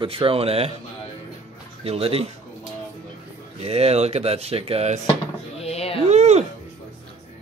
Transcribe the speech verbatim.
Patron, eh? You litty? Yeah, look at that shit, guys. Yeah. Woo!